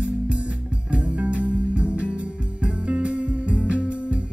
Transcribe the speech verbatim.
(no speech)